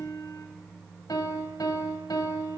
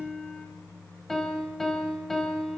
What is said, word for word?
(no speech)